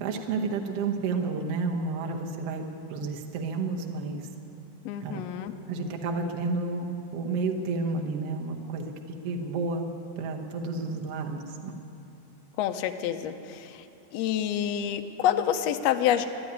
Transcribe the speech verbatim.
Eu acho que na vida tudo é um pêndulo, né, uma hora você vai para os extremos, mas a Uhum. a gente acaba querendo o meio termo ali, né, uma coisa que fique boa para todos os lados, né. Com certeza. E quando você está viaja